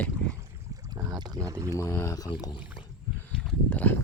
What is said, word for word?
Nahatak natin yung mga kangkong. Tara.